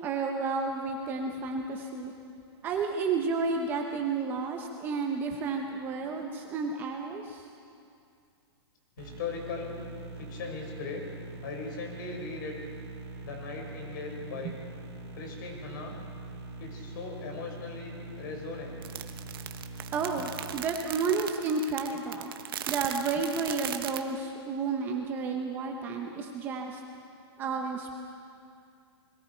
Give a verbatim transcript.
or a well-written fantasy. I enjoy getting lost in different worlds and eras. Historical fiction is great. I recently reread The Nightingale by Christine Hanna. It's so emotionally resonant. Oh, that one is incredible. The bravery of those women during wartime is just awe-inspiring.